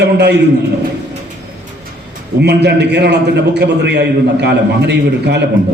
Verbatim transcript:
ഉണ്ടായിരുന്നു. ഉമ്മൻചാണ്ടി കേരളത്തിന്റെ മുഖ്യമന്ത്രിയായിരുന്ന കാലം, അങ്ങനെ ഒരു കാലമുണ്ട്.